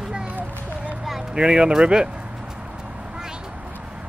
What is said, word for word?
You're gonna get on the ribbit?